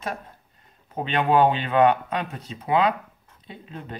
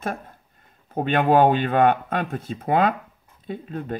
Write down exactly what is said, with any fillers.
Pour bien voir où il va, un petit point et le bec.